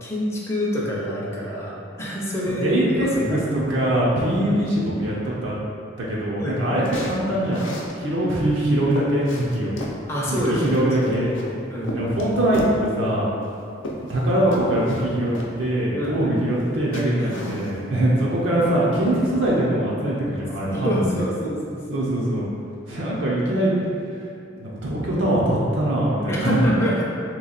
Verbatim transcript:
建築とかがあるから、それで結構そ エーペックス とか ピーユービージー 僕やっとっただけど、なんはい。かあれって簡単じゃん。拾う、ひ拾うだけ武器を。あ、そうよね。武器拾うだけ。うん。でもフォントナイトってさ、宝箱から武器拾って、うん。工具拾ってだけじゃなくて、そこからさ、建築素材とかも集めてくじゃん、あれ多そう分。そうそうそうそう。そうそうそう。なんかいきなり、なんか東京タワー建ったなぁみたいな。